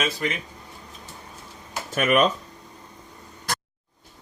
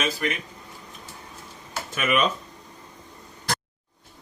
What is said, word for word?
Sweetie, turn it off.